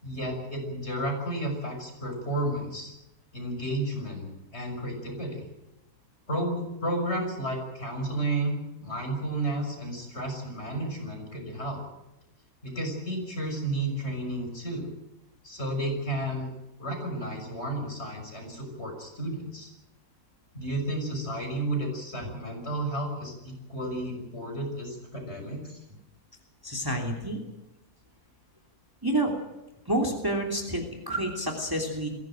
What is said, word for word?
yet it directly affects performance, engagement, and creativity. Pro- programs like counseling, mindfulness, and stress management could help because teachers need training too, so they can recognize warning signs and support students. Do you think society would accept mental health as equally important as academics? Society? You know, most parents still equate success with